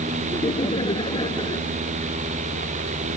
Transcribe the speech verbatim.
(no speech)